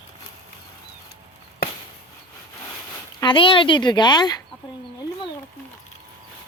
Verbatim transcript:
அதையும் வெட்டிகிட்டு இருக்க. அப்புறம் இங்கே நெல் மலை கிடக்குங்க.